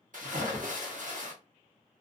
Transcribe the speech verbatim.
(no speech)